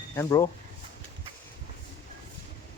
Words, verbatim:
Yan bro.